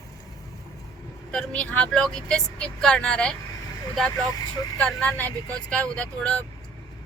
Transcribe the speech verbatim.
तर मी हा ब्लॉग इथे स्किप करणार आहे. उद्या ब्लॉग शूट करणार नाही, बिकॉज काय उद्या थोडं